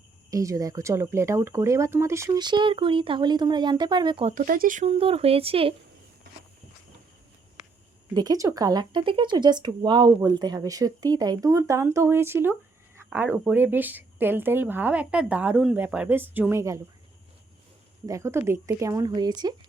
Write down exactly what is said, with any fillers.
এই যে দেখো, চলো প্লেট আউট করে এবার তোমাদের সঙ্গে শেয়ার করি, তাহলেই তোমরা জানতে পারবে কতটা যে সুন্দর হয়েছে। দেখেছো কালারটা, দেখেছো? জাস্ট ওয়াও বলতে হবে, সত্যিই তাই, দুর্দান্ত হয়েছিল। আর উপরে বেশ তেল তেল ভাব, একটা দারুণ ব্যাপার, বেশ জমে গেল। দেখো তো দেখতে কেমন হয়েছে।